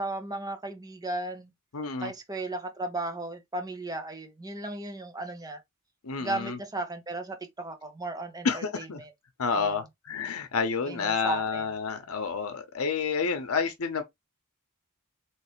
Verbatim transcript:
mga kaibigan, Mm. ka-eskuwela, katrabaho, pamilya, ayun. Yun lang yun yung ano niya, gamit Mm. niya sa'kin pero sa TikTok ako more on entertainment, Oo, ayan. ayun, Yun yung sa'kin. ah, oo. Eh, ayun ayos din na